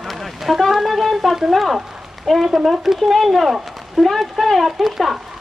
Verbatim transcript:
高浜原発の、えーと、ノックス燃料、フランスからやってきた